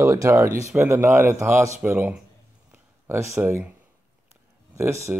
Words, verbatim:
Really tired. You spend the night at the hospital. Let's see. This is